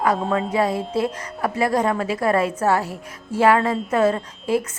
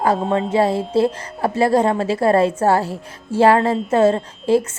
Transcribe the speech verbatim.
आगमन जे आहे ते आपल्या घरामध्ये करायचं आहे. यानंतर एक